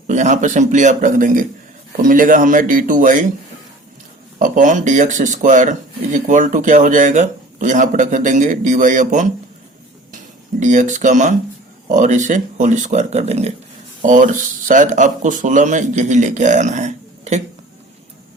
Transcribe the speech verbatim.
तो यहाँ पे सिंपली आप रख देंगे तो मिलेगा हमें D to Y upon D x square is equal to क्या हो जाएगा, तो यहाँ पर रख देंगे D Y upon D x का मान और इसे होल स्क्वायर कर देंगे। और शायद आपको सोलह में यही लेके आना है। ठीक।